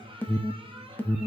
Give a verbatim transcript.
(no speech)